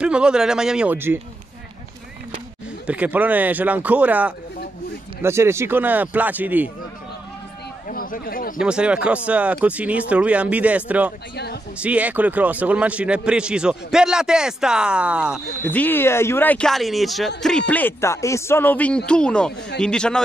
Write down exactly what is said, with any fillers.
Primo gol della Real Miami oggi, perché il pallone ce l'ha ancora da C R C con Placidi. Vediamo se arriva il cross col sinistro, lui è ambidestro. Sì, eccolo il cross col mancino, è preciso per la testa di Juraj Kalinic. Tripletta, e sono ventuno in diciannove